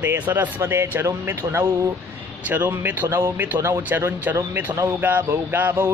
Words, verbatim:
सरस्वते चरुं मिथुनौ चरुं मिथुनौ मिथुनौ चरुं चरुं मिथुनौ गावौ गावौ